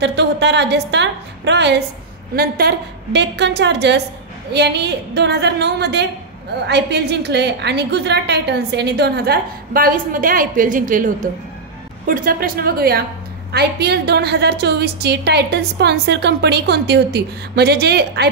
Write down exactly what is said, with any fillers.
तर तो होता राजस्थान रॉयल्स. नंतर डेक्कन चार्जर्स यांनी दोन हजार नऊ मध्ये आय पी एल जिंकले आणि गुजरात टायटन्स यांनी दोन हजार बावीस मध्ये आय पी एल जिंकलेलं होतं. पुढचा प्रश्न बघूया. आय पी एल दोन हजार चोवीस ची टायटल स्पॉन्सर कंपनी कोणती होती? म्हणजे जे